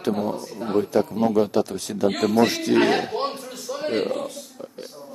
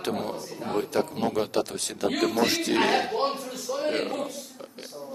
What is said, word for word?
Поэтому вы так много от этого Сиддханты можете